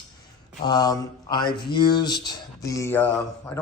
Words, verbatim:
Um, I've used the, uh, I don't